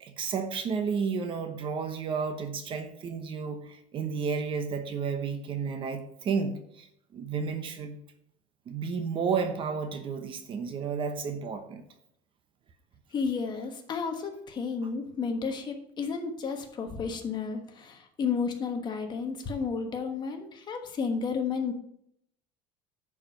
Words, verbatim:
exceptionally, you know, draws you out. It strengthens you in the areas that you are weak in. And I think women should be more empowered to do these things. You know, that's important. Yes, I also think mentorship isn't just professional. Emotional guidance from older women helps younger women